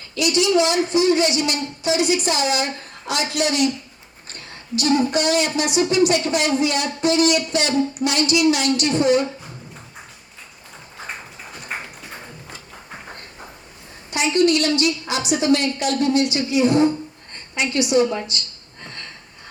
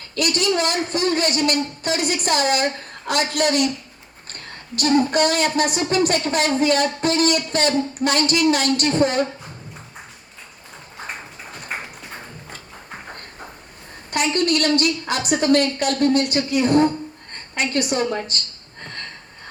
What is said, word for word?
eighteen one Field Regiment, thirty-six hour Artillery, जिनका अपना supreme sacrifice दिया twenty-eighth February nineteen ninety-four. Thank you Neelam ji, आपसे तो मैं कल भी मिल चुकी हूँ. Thank you so much.